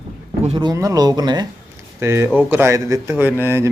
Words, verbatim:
ਕੁਛ ਰੂਮ ਨਾ ਲੋਕ ਨੇ ਤੇ ਉਹ ਕਿਰਾਏ ਤੇ ਦਿੱਤੇ ਹੋਏ ਨੇ।